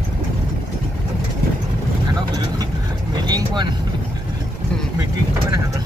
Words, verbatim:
Ano, meeting pun meeting pun